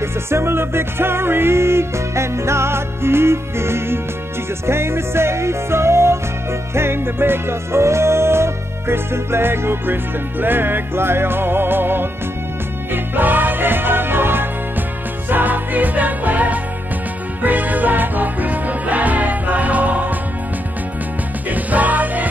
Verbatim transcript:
It's a symbol of victory and not defeat. Jesus came to save souls. He came to make us whole. Christian flag, oh Christian flag, fly on. It flies in the north, south, east, and west. Christian flag, oh Christian flag, fly on. It flies